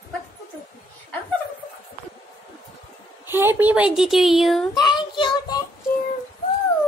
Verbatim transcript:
Happy birthday to you. Thank you, thank you.